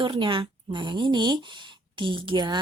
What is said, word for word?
strukturnya. Nah, yang ini tiga